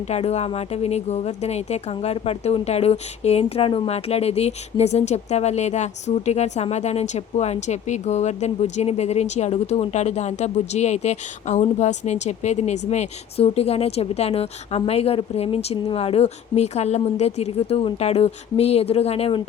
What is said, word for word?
అంటాడు. ఆ మాట విని గోవర్ధన్ అయితే కంగారు పడుతూ ఉంటాడు. ఏంట్రా నువ్వు మాట్లాడేది, నిజం చెప్తావా లేదా, సూటిగా సమాధానం చెప్పు అని చెప్పి గోవర్ధన్ బుజ్జిని బెదిరించి అడుగుతూ ఉంటాడు. దాంతో బుజ్జి అయితే అవును బాస్, నేను చెప్పేది నిజమే, సూటిగానే చెబుతాను. అమ్మాయి గారు ప్రేమించిన వాడు మీ కళ్ళ ముందే తిరుగుతూ ఉంటాడు, మీ ఎదురుగానే ఉంటాడు.